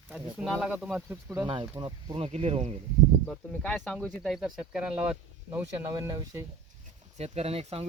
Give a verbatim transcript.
काय दिसून आला का तुम्हाला थ्रिप्स कुठं? नाही, पुन्हा पूर्ण क्लिअर होऊन गेले. बरं, तुम्ही काय सांगू इच्छिता इतर शेतकऱ्यांना नऊशे नव्याण्णव विषयी? शेतकऱ्यांना एक सांगू